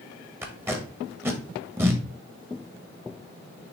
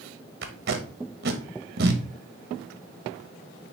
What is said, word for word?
(no speech)